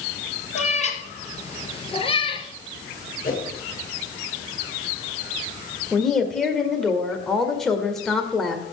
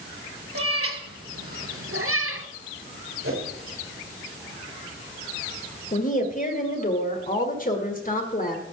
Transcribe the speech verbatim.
When he appeared in the door, all the children stopped laughing.